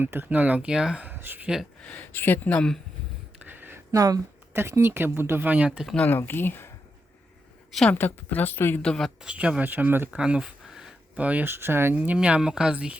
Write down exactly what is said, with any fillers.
technologia, świetną no, technikę budowania technologii. Chciałem tak po prostu ich dowartościować, Amerykanów, bo jeszcze nie miałem okazji